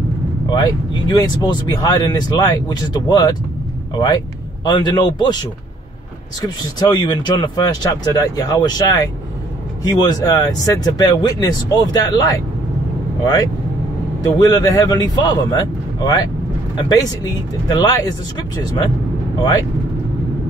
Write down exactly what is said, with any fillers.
All right, you, you ain't supposed to be hiding this light, which is the word, all right, under no bushel. The scriptures tell you in John the first chapter that Yahweh Shai, he was uh, sent to bear witness of that light, all right, the will of the Heavenly Father, man, all right. And basically, the light is the scriptures, man, all right.